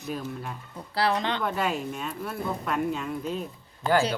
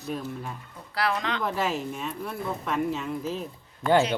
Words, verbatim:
เริ่มละตัวเก่าเนาะบ่ได้แหมมันบ่ฝันหยังเด้ยายก็